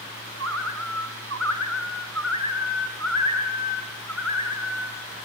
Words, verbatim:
(no speech)